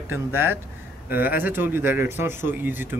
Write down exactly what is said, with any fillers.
in that. Uh, as I told you that it's not so easy to